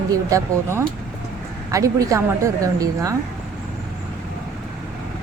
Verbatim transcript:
கிண்டி விட்டால் போதும், அடி பிடிக்காம மட்டும் இருக்க வேண்டியதுதான்.